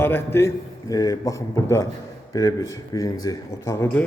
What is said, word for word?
ibarətdir. E, baxın burada belə bir birinci otağıdır.